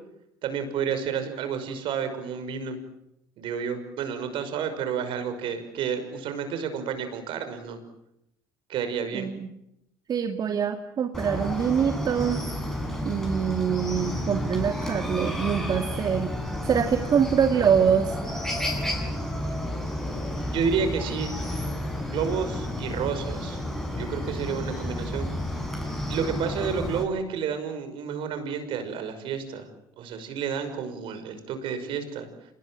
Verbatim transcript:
También podría ser as- algo así suave como un vino, digo yo. Bueno, no tan suave, pero es algo que, que usualmente se acompaña con carnes, ¿no? Quedaría bien. Sí, sí, voy a comprar un vinito y compro la carne y un pastel. ¿Será que compro globos? Yo diría que sí, globos y rosas. Yo creo que sería una combinación. Lo que pasa de los globos es que le dan un, un mejor ambiente a la, a la fiesta. O sea, sí le dan como el, el toque de fiesta.